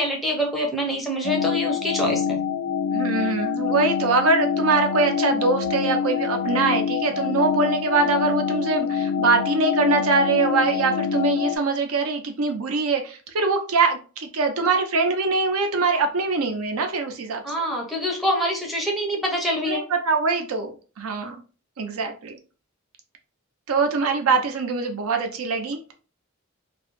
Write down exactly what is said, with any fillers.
Reality अगर कोई अपना नहीं समझ रहा है तो ये उसकी चॉइस है। हुँ, वही तो, अगर तुम्हारा कोई अच्छा दोस्त है या कोई भी अपना है, ठीक है? तुम नो बोलने के बाद अगर वो तुमसे बात ही नहीं करना चाह रहे वा या फिर तुम्हें ये समझ रहे कि अरे! ये कितनी बुरी है, तो फिर वो क्या क क्या तुम्हारे फ्रेंड भी नहीं हुए, तुम्हारे अपने भी नहीं हुए ना फिर उस हिसाब से। हाँ, क्योंकि उसको हमारी सिचुएशन ही नहीं पता चल रही नहीं है। पता, वही तो। हाँ, एग्ज़ैक्टली। तो तुम्हारी बातें सुन के मुझे बहुत अच्छी लगी।